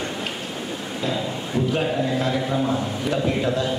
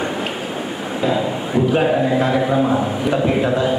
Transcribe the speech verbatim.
उद्घाटन कार्यक्रम विद्यापीठाचा